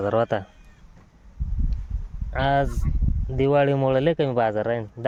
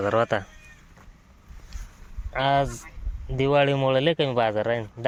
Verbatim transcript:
बाजार होता आज दिवाळीमुळे लय कमी बाजार आहे.